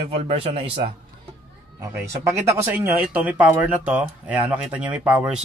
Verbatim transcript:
full version na isa. Okay, so pakita ko sa inyo, ito may power na to. Ayan, makita niyo may power